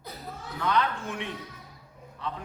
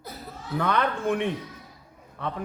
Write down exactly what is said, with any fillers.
नारद मुनि अपने